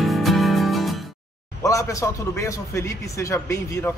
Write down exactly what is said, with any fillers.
Olá pessoal, tudo bem? Eu sou o Felipe e seja bem-vindo ao